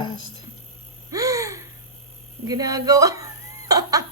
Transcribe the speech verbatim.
Ginagawa.